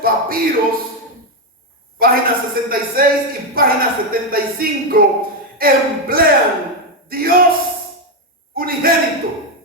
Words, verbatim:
Papiros, página sesenta y seis y página setenta y cinco, emplean Dios unigénito.